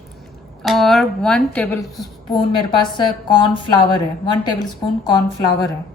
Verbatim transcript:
और one table spoon मेरे पास corn flour है, one table spoon corn flour है।